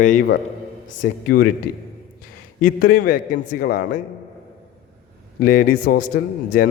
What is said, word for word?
driver, security, ഇത്രയും വേക്കൻസികളാണ് ladies hostel, ജന